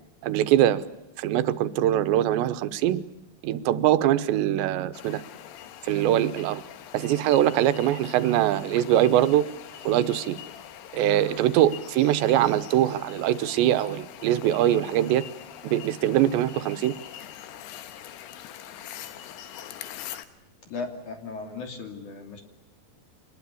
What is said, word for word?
قبل كده في المايكرو كنترولر اللي هو ثمانية واحد وخمسين يطبقوا كمان في اسمه ده في اللي هو الارم. بس نسيت حاجه اقول لك عليها كمان، احنا خدنا الاس بي اي برضه والاي تو سي. آه، طب انتوا في مشاريع عملتوها على الاي تو سي او الاس بي اي والحاجات ديت باستخدام ال ثمانية واحد وخمسين؟ لا احنا ما عملناش المش...